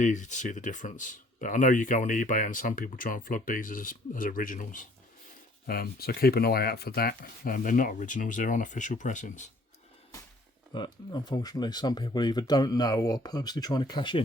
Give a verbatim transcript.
easy to see the difference. But I know you go on eBay and some people try and flog these as, as originals. Um, so keep an eye out for that. Um, they're not originals, they're unofficial pressings. But unfortunately some people either don't know or are purposely trying to cash in.